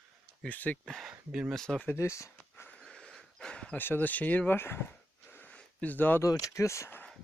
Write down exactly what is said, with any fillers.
yüksek bir mesafedeyiz. Aşağıda şehir var. Biz dağa doğru çıkıyoruz.